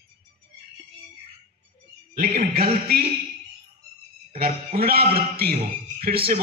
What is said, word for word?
लेकिन गलती अगर पुनरावृत्ति हो, फिर से